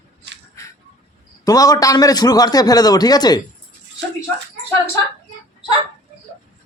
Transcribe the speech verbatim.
তোমাকে টান মেরে ছুরি ঘর থেকে ফেলে দেবো, ঠিক আছে?